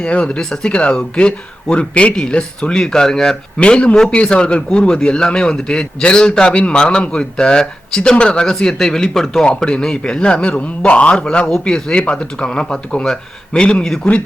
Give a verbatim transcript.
வந்துட்டு சசிகலாவுக்கு ஒரு பேட்டியில சொல்லியிருக்காருங்க. மேலும் ஓபிஎஸ் அவர்கள் கூறுவது எல்லாமே வந்துட்டு ஜெயலலிதாவின் மரணம் குறித்த சிதம்பர ரகசியத்தை வெளிப்படுத்தும் அப்படின்னு இப்ப எல்லாமே ரொம்ப ஆர்வலா ஓபிஎஸ் பார்த்துட்டு இருக்காங்கன்னா பாத்துக்கோங்க. மேலும் இது குறித்து